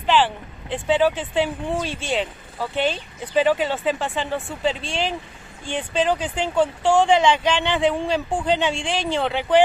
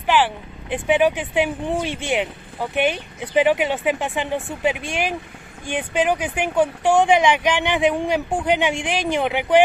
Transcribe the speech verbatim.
están? Espero que estén muy bien, ¿ok? Espero que lo estén pasando súper bien y espero que estén con todas las ganas de un empuje navideño. Recuerden